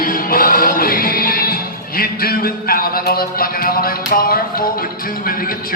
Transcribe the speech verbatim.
You do it out on a fucking element car forward to it.